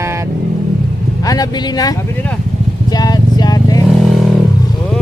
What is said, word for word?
Ah, nabili na? Nabili na. Siya, si ate.